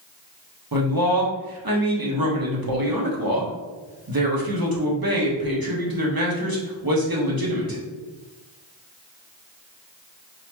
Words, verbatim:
When law, I mean in Roman and Napoleonic law, their refusal to obey and pay tribute to their masters was illegitimate.